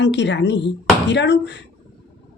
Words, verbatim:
की रानी ही हीराणु